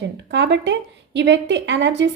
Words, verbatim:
కాబట్టి ఈ వ్యక్తి ఎనర్జీ